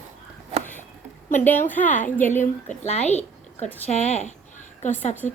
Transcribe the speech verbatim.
เหมือนเดิมค่ะอย่าลืมกดไลค์กดแชร์กด ซับสไครบ์